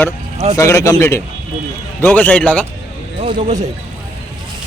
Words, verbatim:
सगळं कम्प्लीट आहे. दोघं साईडला का? हो दोघं साईड.